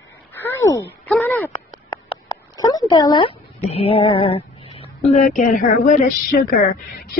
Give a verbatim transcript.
Hi, come on up. Come on, Bella. There. Look at her. What a sugar. She